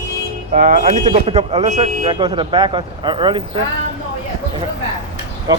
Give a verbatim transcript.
Uh, I need to go pick up Alyssa. Did I go to the back or, or early? Um, no, yeah, go to the back.